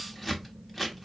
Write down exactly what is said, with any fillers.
(no speech)